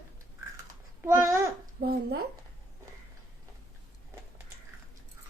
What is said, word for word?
బాగుందా?